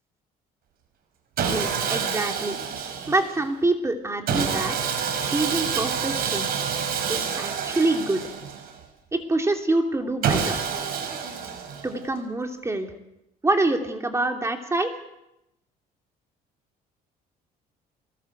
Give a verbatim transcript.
Yes, exactly. But some people argue that choosing perfection is actually good. It pushes you to do better, to become more skilled. What do you think about that side?